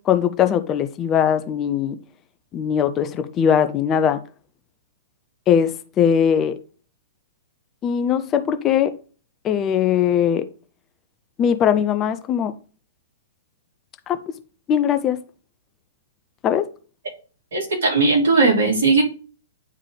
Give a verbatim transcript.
conductas autolesivas, ni, ni autodestructivas, ni nada. Este, y no sé por qué, eh, mi, para mi mamá es como, ah, pues bien, gracias, ¿sabes? Es que también tu bebé sigue